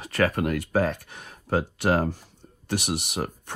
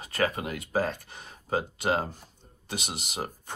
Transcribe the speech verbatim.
Japanese back, but um, this is uh,